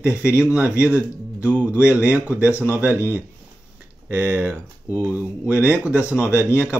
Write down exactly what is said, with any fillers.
interferindo na vida do, do elenco dessa novelinha. É, o, o elenco dessa novelinha acabou